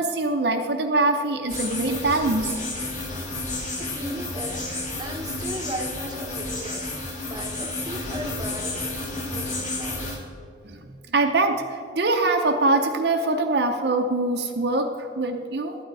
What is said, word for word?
Assume live photography is a great balance. It's unique and still very much available, but the people buy I bet. Do you have a particular photographer whose work with you?